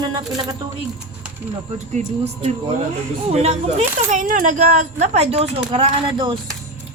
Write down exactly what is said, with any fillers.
Na napila ka tuig. Napad kay dos. Oo, na kompleto kay no, naga lapay dos o karaan na dos.